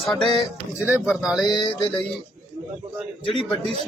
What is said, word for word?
ਸਾਡੇ ਜ਼ਿਲ੍ਹੇ ਬਰਨਾਲੇ ਦੇ ਲਈ ਜਿਹੜੀ ਵੱਡੀ